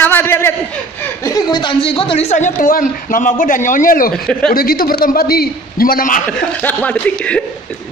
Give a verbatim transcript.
Amat lihat lihat. Ini kwitansi gue tulisannya Tuan. Nama gue dan Nyonya loh. Udah gitu bertempat di di mana-mana. Mana sih?